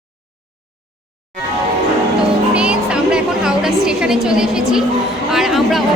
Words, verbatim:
তো ফ্রেন্ডস, আমরা এখন হাওড়া স্টেশনে চলে এসেছি আর আমরা